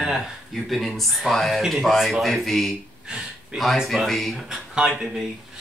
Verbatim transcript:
Uh, You've been inspired, been inspired. by Vivi. Been Hi inspired. Vivi. Hi Vivi.